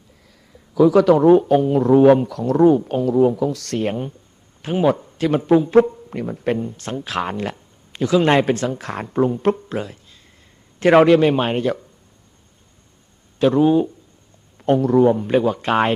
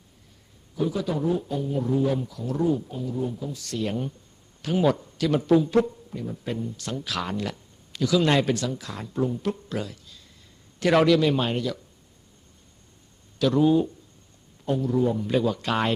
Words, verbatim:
คุณก็ต้องรู้องค์รวมของรูปองค์รวมของเสียงทั้งหมดที่มันปรุงปุ๊บนี่มันเป็นสังขารแหละอยู่ข้างในเป็นสังขารปรุงปุ๊บเลยที่เราเรียนใหม่ๆเราจะจะรู้องค์รวมเรียกว่ากาย